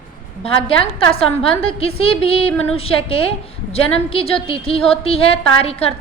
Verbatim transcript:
भाग्यांक का संबंध किसी भी मनुष्य के जन्म की जो तिथि होती है, तारीख